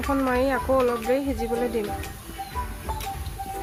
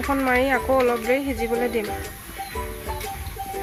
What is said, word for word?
এখন মাৰি আকৌ অলপ দেৰি সিজিবলৈ দিম।